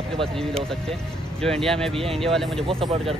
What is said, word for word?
के बाद रिवील हो सकते हैं, जो इंडिया में भी है। इंडिया वाले मुझे बहुत सपोर्ट करते हैं।